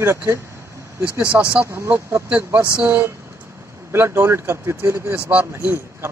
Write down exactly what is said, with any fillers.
रखे। इसके साथ साथ हम लोग प्रत्येक वर्ष ब्लड डोनेट करते थे, लेकिन इस बार नहीं कर